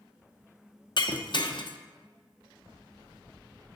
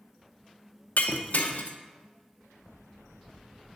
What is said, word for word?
(no speech)